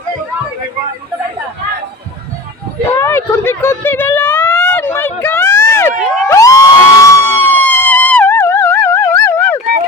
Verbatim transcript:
Ay, kunti-kunti na lang! My God!